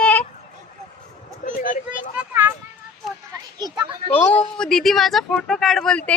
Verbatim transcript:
हो दीदी माझा फोटो काढ बोलते.